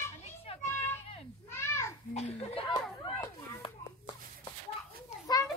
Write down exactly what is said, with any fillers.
Alexia, guck mal hin.